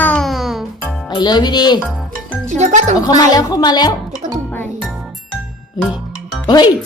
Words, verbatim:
ไปเลยพี่ดีเดี๋ยวก็ต้องไปเข้ามาแล้วเข้ามาแล้วเดี๋ยวก็ต้องไปเฮ้ยเฮ้ย